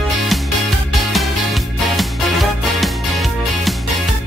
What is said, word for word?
(no speech)